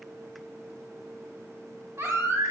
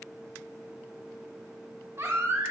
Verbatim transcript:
(no speech)